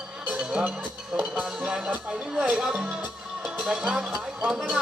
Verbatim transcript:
นะครับตรงตามแรงกันไปเรื่อยๆครับแม่ค้าขายของนั่น